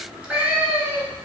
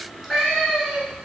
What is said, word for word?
(no speech)